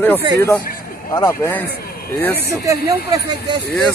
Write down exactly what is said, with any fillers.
Neucida, parabéns. Isso. Não teve nenhum prefeito desse. Isso.